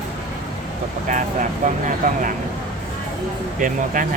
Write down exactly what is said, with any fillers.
กดปากกาสลับกล้องหน้ากล้องหลังเปลี่ยนโหมดการถ่